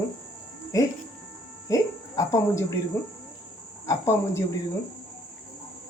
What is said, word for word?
ஏய் ஏய் அப்பா மூஞ்சி எப்படி இருக்கும்? அப்பா மூஞ்சி எப்படி இருக்கும்?